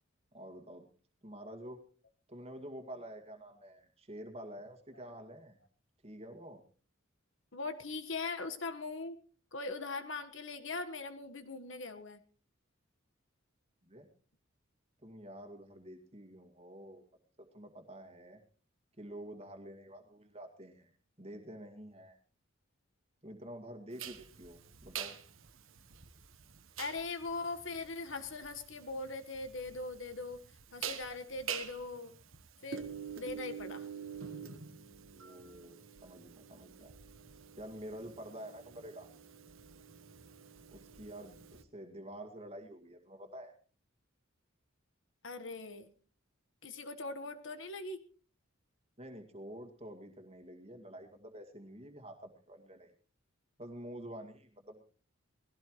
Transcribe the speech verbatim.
और बताओ, तुम्हारा जो तुमने वो जो वो पाला है, क्या नाम है, शेर पाला है, उसके क्या हाल है? ठीक है वो? वो ठीक है। उसका मुंह कोई उधार मांग के ले गया और मेरा मुंह भी घूमने गया हुआ है। अरे, तुम यार उधार देती क्यों हो? मतलब तुम्हें पता है कि लोग उधार लेने के बाद भूल जाते हैं, देते नहीं हैं। तुम इतना उधार दे क्यों देती हो, बताओ? अरे वो फिर हंस हंस के बोल रहे थे दे दो दे दो, हंसे जा रहे थे दे दो, फिर देना ही पड़ा। वो समझ गया, समझ गया। यार मेरा जो पर्दा है ना कमरे का, उसकी यार उससे दीवार से लड़ाई हो गई है, तुम्हें पता है? अरे, किसी को चोट वोट तो नहीं लगी? नहीं नहीं, चोट तो अभी तक नहीं लगी है। लड़ाई मतलब ऐसे नहीं हुई है कि हाथापाई वाली लड़ाई, बस मुंह जुबानी, मतलब